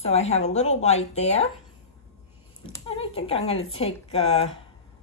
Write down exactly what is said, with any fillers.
So I have a little white there. And I think I'm going to take uh,